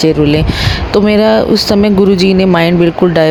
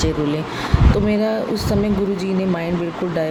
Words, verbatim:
रुले। तो मेरा उस समय गुरुजी ने माइंड बिल्कुल